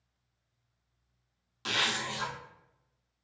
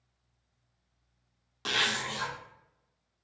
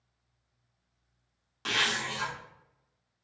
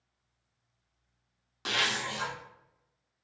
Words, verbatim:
(no speech)